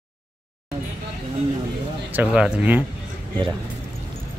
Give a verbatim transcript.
चौका आदमी है जरा